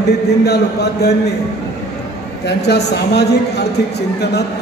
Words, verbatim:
पंडित दीनदयाल उपाध्यायांनी त्यांच्या सामाजिक आर्थिक चिंतनात